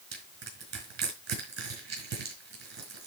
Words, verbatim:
(no speech)